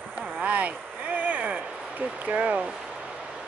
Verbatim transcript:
All right. Good girl.